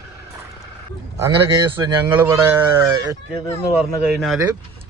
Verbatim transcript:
അങ്ങനെ കേസ് ഞങ്ങളിവിടെ എത്തിയതെന്ന് പറഞ്ഞു കഴിഞ്ഞാൽ